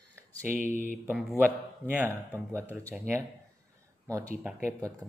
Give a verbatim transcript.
si pembuatnya, pembuat rojanya mau dipakai buat